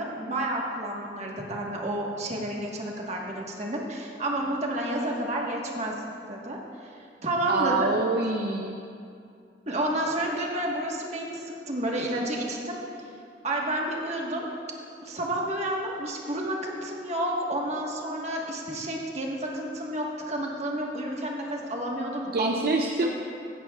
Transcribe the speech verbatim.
bayağı kullanmaları da hani o şeyleri geçene kadar benim senin. Ama muhtemelen yaza kadar geçmez dedi. Tamam dedi. Oy. Ondan sonra bir böyle burası beni sıktım. Böyle ilacı içtim. Ay ben bir uyudum. Sabah bir uyandım. Hiç burun akıntım yok. Ondan sonra işte şey geniz akıntım yok. Tıkanıklığım yok. Uyurken nefes alamıyordum. Gençleştim.